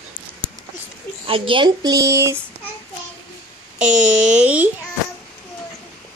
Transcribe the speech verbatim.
Again, please. A.